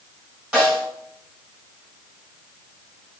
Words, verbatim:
(no speech)